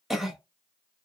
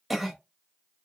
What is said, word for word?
(no speech)